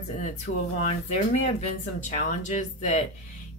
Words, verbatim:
and the Two of Wands, there may have been some challenges that